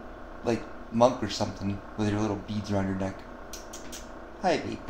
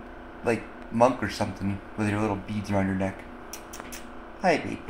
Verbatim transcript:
like monk or something with your little beads around your neck. Hi, baby.